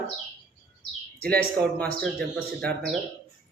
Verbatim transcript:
जिला scout master जनपद सिद्धार्थनगर।